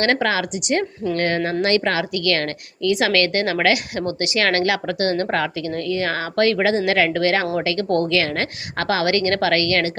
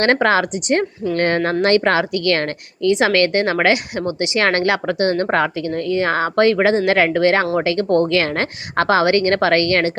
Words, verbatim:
അങ്ങനെ പ്രാർത്ഥിച്ച് നന്നായി പ്രാർത്ഥിക്കുകയാണ്. ഈ സമയത്ത് നമ്മുടെ മുത്തശ്ശിയാണെങ്കിൽ അപ്പുറത്ത് നിന്ന് പ്രാർത്ഥിക്കുന്നു. ഈ അപ്പോൾ ഇവിടെ നിന്ന് രണ്ടുപേരും അങ്ങോട്ടേക്ക് പോവുകയാണ്. അപ്പോൾ അവരിങ്ങനെ പറയുകയാണ്,